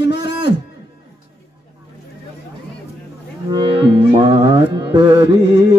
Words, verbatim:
महाराज मातरी